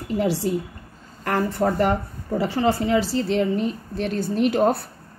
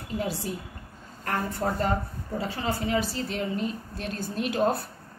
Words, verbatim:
energy, and for the production of energy there need there is need of